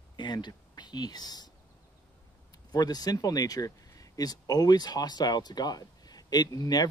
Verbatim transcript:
and peace. For the sinful nature is always hostile to God. It never